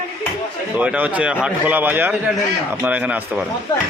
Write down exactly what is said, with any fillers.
তো এটা হচ্ছে হাটখোলা বাজার, আপনারা এখানে আসতে পারেন।